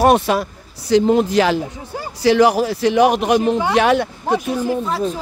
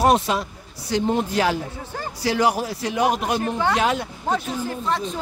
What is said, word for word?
France, hein, c'est mondial. C'est l'ordre mondial que tout le monde veut.